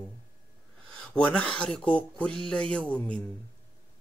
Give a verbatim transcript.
ونحرق كل يوم